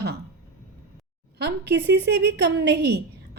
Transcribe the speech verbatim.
हम किसी से भी कम नहीं,